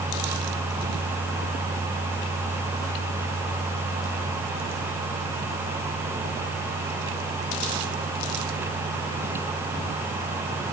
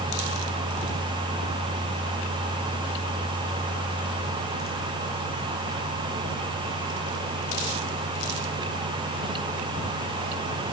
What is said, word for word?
(no speech)